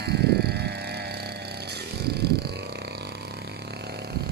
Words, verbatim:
(no speech)